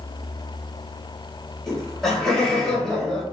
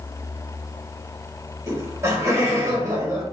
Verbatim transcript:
(no speech)